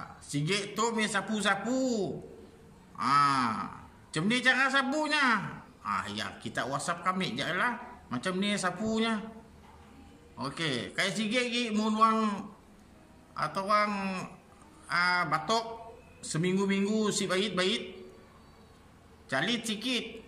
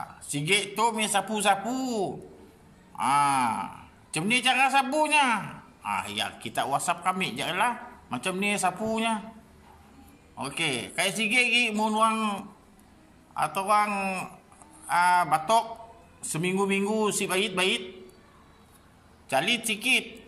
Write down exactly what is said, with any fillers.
Sikit tu punya sapu-sapu. Ah, macam ni cara sapunya. Ah, ya kita WhatsApp kami je lah. Macam ni sapunya. Okey, kayak sikit lagi mun wang atau orang ah, batok seminggu-minggu si bait-bait. Calit sikit.